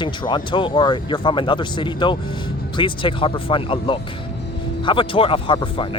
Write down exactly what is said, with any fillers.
in Toronto or you're from another city though, please take Harbourfront a look. Have a tour of Harbourfront.